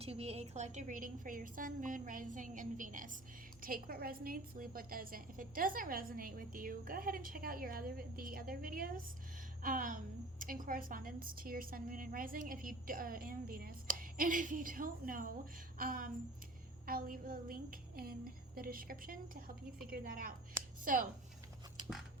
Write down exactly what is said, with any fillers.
to be a collective reading for your sun, moon, rising, and Venus. Take what resonates, leave what doesn't. If it doesn't resonate with you, go ahead and check out your other the other videos um, in correspondence to your sun, moon, and rising. If you uh, and Venus, and if you don't know, um, I'll leave a link in the description to help you figure that out. So